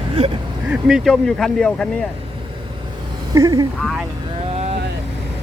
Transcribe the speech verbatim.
มีจมอยู่คันเดียวคันนี้ตายเลย